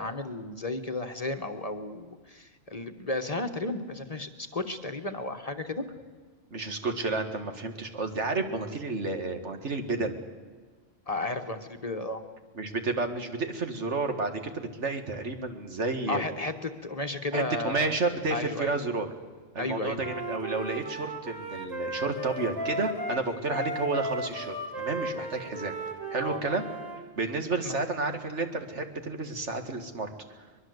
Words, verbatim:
عامل زي كده حزام او او اللي بقى زي تقريبا بقى زي سكوتش تقريبا او حاجه كده. مش سكوتش، لا انت ما فهمتش قصدي. عارف بناطيل ال- بناطيل البدل اه عارف بنطيل البيضه اه مش بتبقى مش بتقفل زرار، بعد كده بتلاقي تقريبا زي اه ح- حته قماشه كده. حته قماشه بتقفل ايوه فيها ايوه زرار. ايوه الموضوع ده ايوه جامد قوي. لو لقيت شورت من الشورت ابيض كده انا بقترح عليك هو ده، خلاص الشورت تمام، مش محتاج حزام. حلو اه الكلام. بالنسبه اه للساعات، انا عارف ان انت بتحب تلبس الساعات السمارت.